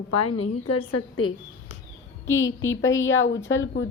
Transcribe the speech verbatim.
उपाय नहीं कर सकते कि तिपहिया उछल कूद